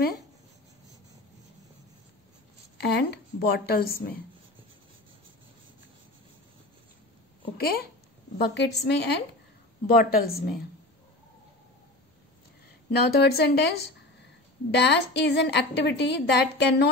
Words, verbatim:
में and bottles में, okay, buckets में एंड बॉटल्स में. Now third sentence, dash is an activity that can not